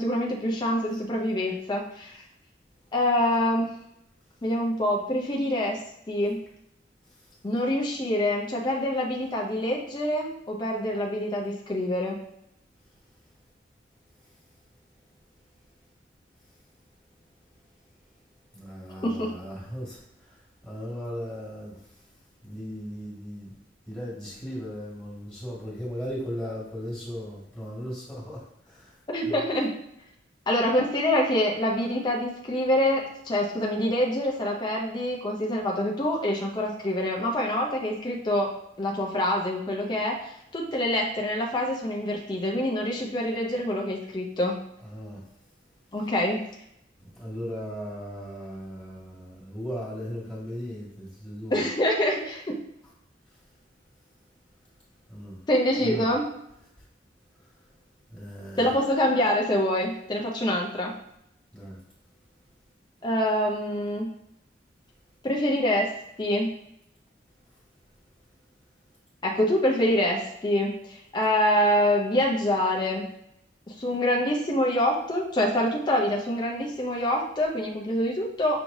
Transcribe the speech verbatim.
sicuramente più chance di sopravvivenza. Uh, vediamo un po', preferiresti non riuscire, cioè perdere l'abilità di leggere o perdere l'abilità di scrivere? Ah, allora, di, di, direi di scrivere, ma non so, perché magari quella, quella adesso, no, non lo so. Allora, considera che l'abilità di scrivere, cioè scusami, di leggere, se la perdi, consiste nel fatto che tu riesci ancora a scrivere, ma poi una volta che hai scritto la tua frase o quello che è, tutte le lettere nella frase sono invertite, quindi non riesci più a rileggere quello che hai scritto. Ah, Ok? allora, uguale, non cambia niente, tutte e due. Ah, no. Sei indeciso? Ah, Te la eh, posso cambiare se vuoi, te ne faccio un'altra. dai. Ehm, preferiresti, ecco, tu preferiresti eh, viaggiare su un grandissimo yacht, cioè stare tutta la vita su un grandissimo yacht, quindi completo di tutto,